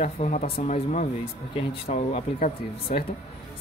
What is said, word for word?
a formatação mais uma vez, porque a gente instalou o aplicativo, certo?